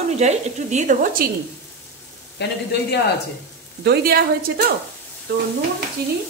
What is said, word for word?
অনুযায়ী একটু দিয়ে দেবো চিনি। কেন কি দই দেওয়া আছে? দই দেওয়া হয়েছে তো, তো নুন চিনি